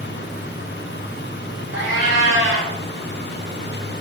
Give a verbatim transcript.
(no speech)